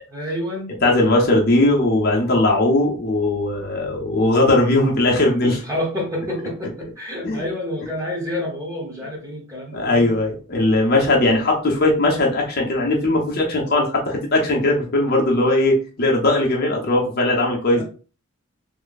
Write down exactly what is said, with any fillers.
ايوه. بتاعت البشر دي، وبعدين طلعوه و... وغدر بيهم في الاخر من ال... ايوه، هو كان عايز يهرب هو ومش عارف ايه الكلام ده كله. ايوه ايوه المشهد، يعني حطوا شويه مشهد اكشن كده، مع ان الفيلم ما فيهوش اكشن خالص، حتى حته اكشن كده في الفيلم برضه اللي هو ايه، لارضاء لجميع الاطراف، وفعلا اتعمل كويس.